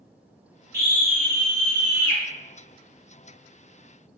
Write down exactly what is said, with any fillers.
(no speech)